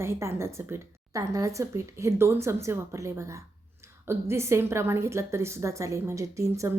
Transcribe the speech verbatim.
आता हे तांदळाचं पीठ तांदळाचं पीठ हे दोन चमचे वापरले बघा. अगदी सेम प्रमाण घेतलं तरीसुद्धा चालेल, म्हणजे तीन चमचे